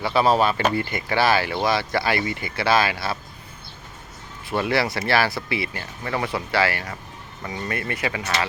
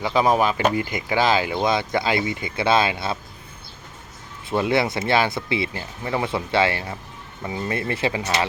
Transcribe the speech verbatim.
แล้วก็มาวางเป็น วี เทค ก็ได้หรือว่าจะ ไอ วี เทค ก็ได้นะครับส่วนเรื่องสัญญาณสปีดเนี่ยไม่ต้องมาสนใจนะครับมันไม่ไม่ใช่ปัญหา